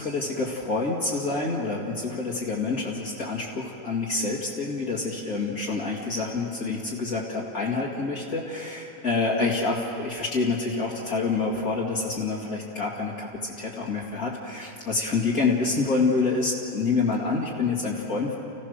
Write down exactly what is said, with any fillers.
zuverlässiger Freund zu sein oder ein zuverlässiger Mensch, also ist der Anspruch an mich selbst irgendwie, dass ich ähm, schon eigentlich die Sachen, zu denen ich zugesagt habe, einhalten möchte. Äh, ich, auch, ich verstehe natürlich auch total, wenn man überfordert ist, dass man dann vielleicht gar keine Kapazität auch mehr für hat. Was ich von dir gerne wissen wollen würde, ist, nehmen wir mal an, ich bin jetzt ein Freund